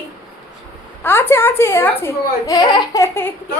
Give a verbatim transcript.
আছে আছে আছে